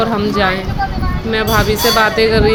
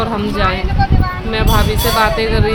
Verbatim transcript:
और हम जाएं। मैं भाभी से बातें कर रही